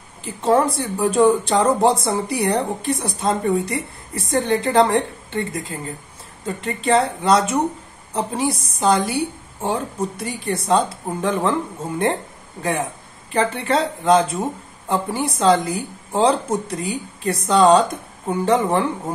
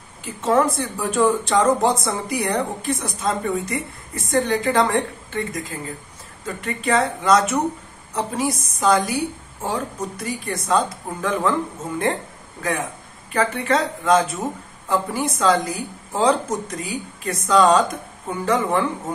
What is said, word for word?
कि कौन सी जो चारों बहुत संगति है वो किस स्थान पे हुई थी, इससे रिलेटेड हम एक ट्रिक देखेंगे। तो ट्रिक क्या है, राजू अपनी साली और पुत्री के साथ कुंडलवन घूमने गया। क्या ट्रिक है, राजू अपनी साली और पुत्री के साथ कुंडलवन